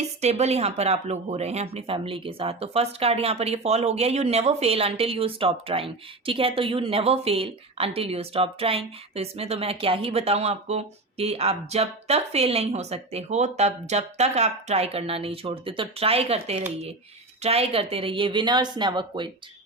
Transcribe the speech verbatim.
Stable यहाँ पर आप लोग हो रहे हैं अपनी फैमिली के साथ। तो फर्स्ट कार्ड यहाँ पर ये फॉल हो गया, you never fail until you stop trying. ठीक है, तो you never fail until you stop trying. तो इसमें तो मैं क्या ही बताऊँ आपको कि आप जब तक फेल नहीं हो सकते हो, तब जब तक आप ट्राई करना नहीं छोड़ते, तो ट्राई करते रहिए, ट्राई करते रहिए। Winners never quit.